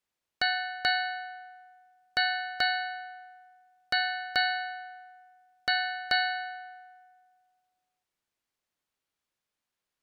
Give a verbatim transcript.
(no speech)